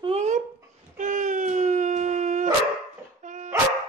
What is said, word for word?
Hop.